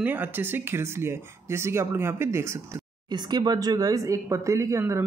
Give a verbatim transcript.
ने अच्छे से खिरस लिया है, जैसे कि आप लोग यहाँ पे देख सकते हो। इसके बाद जो गाइस एक पतीली के अंदर